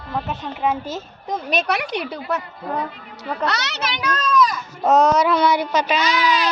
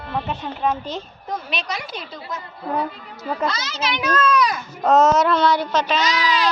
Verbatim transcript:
मकर संक्रांति। तुम मेरे को ना यूट्यूब पर मकर संक्रांति और हमारी पतंग।